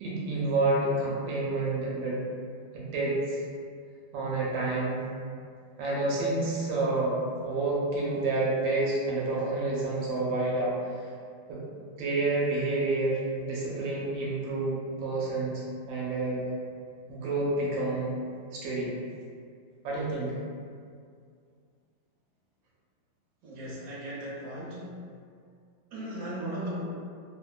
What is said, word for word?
It involved containment and the deaths on a time. I know since uh, work in that taste and the professionalism so while uh, a clear behavior, discipline improve persons and uh, growth become steady. What do you think? Yes, I get that point. And one of the